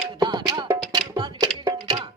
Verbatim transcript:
இதுதான் இதுதான்